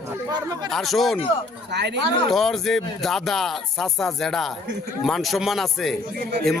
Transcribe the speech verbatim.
আর শোন, তোর যে দাদা চাচা জেডা মান সম্মান আছে, এই